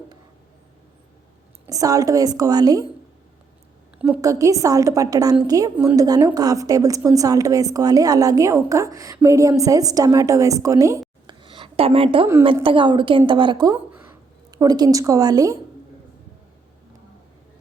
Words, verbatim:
Salt వేసుకోవాలి. ముక్కకి salt పట్టడానికి ముందుగానే ఒక హాఫ్ టేబుల్ స్పూన్ సాల్ట్ వేసుకోవాలి. అలాగే ఒక మీడియం సైజ్ టమాటో వేసుకొని టమాటో మెత్తగా ఉడికేంత వరకు ఉడికించుకోవాలి.